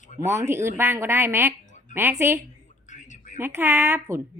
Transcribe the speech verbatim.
มองที่อื่นบ้างก็ได้แม็กแม็กสิแม็กครับผุ่น